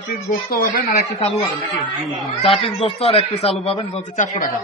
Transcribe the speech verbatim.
Piece গোস্ত পাবেন আর এক পিস আলু পাবেন নাকি? চার পিস গোস্ত আর এক পিস আলু পাবেন, চারশো টাকা।